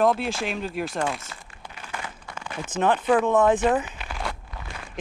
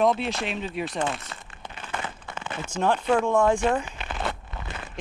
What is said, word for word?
all be ashamed of yourselves. It's not fertilizer.